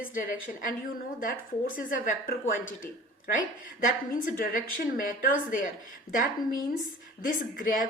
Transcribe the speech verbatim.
this direction, and you know that force is a vector quantity, right? That means direction matters there. That means this gravity